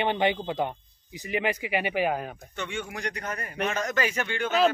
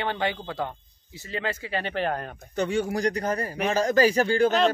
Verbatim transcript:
अमन भाई को पता, इसलिए मैं इसके कहने पे आया यहाँ पे। तो अभी मुझे दिखा दे भाई, वीडियो